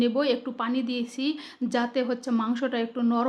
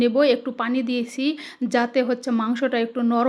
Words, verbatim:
নেব। একটু পানি দিয়েছি যাতে হচ্ছে মাংসটা একটু নরম